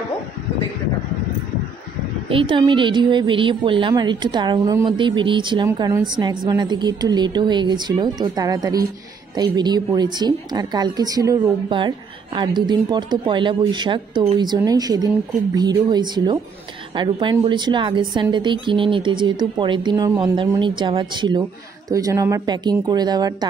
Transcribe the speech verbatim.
দেখতে থাকো। এই তো আমি রেডি হয়ে বেরিয়ে পড়লাম, আর একটু তাড়াহুড়োর মধ্যেই বেরিয়েছিলাম কারণ স্ন্যাক্স বানাতে গিয়ে একটু লেটও হয়ে গেছিলো, তো তাড়াতাড়ি তাই বেরিয়ে পড়েছি। আর কালকে ছিল রোববার, আর দুদিন পর তো পয়লা বৈশাখ, তো ওই জন্যই সেদিন খুব ভিড়ও হয়েছিল। আর রূপায়ণ বলেছিল আগের সানডেতেই কিনে নিতে, যেহেতু পরের দিন ওর মন্দারমণির যাওয়ার ছিল, তো ওই জন্য আমার প্যাকিং করে দেওয়ার